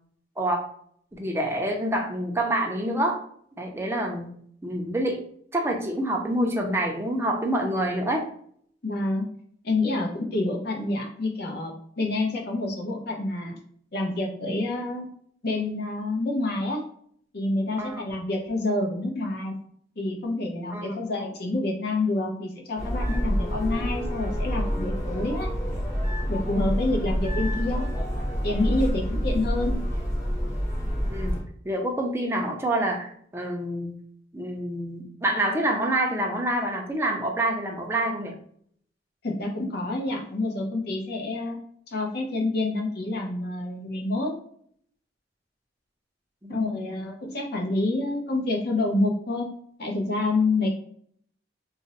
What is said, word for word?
Ờ, thì để gặp các bạn ấy nữa. Đấy, đấy là ừm, với lại chắc là chị cũng hợp với môi trường này, cũng hợp với mọi người nữa ấy. Và em nghĩ là cũng tùy bộ phận nhỉ, như kiểu bên em sẽ có một số bộ phận là làm việc với ờ, bên ờ, nước ngoài á, thì người ta sẽ phải làm việc theo giờ của nước ngoài, thì không thể làm việc theo giờ hành chính của Việt Nam được, thì sẽ cho các bạn ấy làm việc online, sau đó sẽ làm vào buổi tối á, để phù hợp với lịch làm việc bên kia. Thì em nghĩ như thế cũng tiện hơn. Ừm, Nếu có công ty nào họ cho là ừm, ừm, bạn nào thích làm online thì làm online, bạn nào thích làm offline thì làm offline không nhỉ? Thực ra cũng có ấy nhỉ, có một số công ty sẽ cho phép nhân viên đăng ký làm ờ, remote, xong rồi ờ, cũng sẽ quản lý ờ, công việc theo đầu mục thôi. Tại thực ra mấy